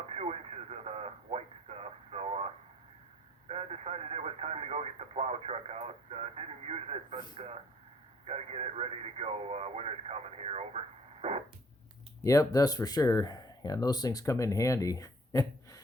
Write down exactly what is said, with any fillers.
two inches of the white stuff, so uh, I decided it was time to go get the plow truck out. Uh, didn't use it, but uh, got to get it ready to go. Uh, winter's coming here, over. Yep, that's for sure. Yeah, those things come in handy.